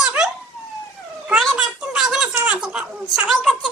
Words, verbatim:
এখন ঘরে বাথরুম পায়খানা সব আছে, সবাই করছে।